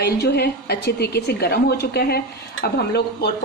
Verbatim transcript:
Oil जो है अच्छे तरीके से गर्म हो चुका है। अब हम लोग और